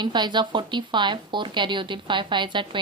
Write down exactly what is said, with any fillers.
five जा forty five, four carry होतील, five five जा ट्वेंटी